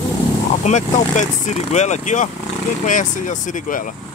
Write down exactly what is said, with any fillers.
Ó como é que tá o pé de siriguela aqui, ó. Quem conhece a siriguela?